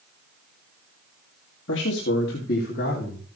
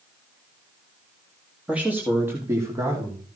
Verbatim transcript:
Precious words would be forgotten.